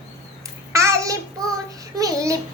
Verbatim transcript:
Alipur, millipur.